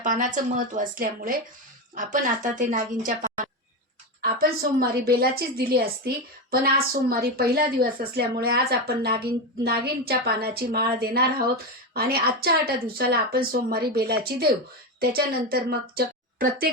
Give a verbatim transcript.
पानाचं महत्व असल्यामुळे आपण आता ते नागिनच्या पान आपण सोमवारी बेलाचीच दिली असती, पण आज सोमवारी पहिला दिवस असल्यामुळे आज आपण नागिन नागिनच्या पानाची माळ देणार आहोत आणि आजच्या आठ दिवसाला आपण सोमवारी बेलाची देऊ. त्याच्यानंतर मग प्रत्येक